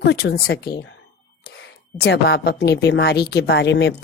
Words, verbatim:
को चुन सकें। जब आप अपनी बीमारी के बारे में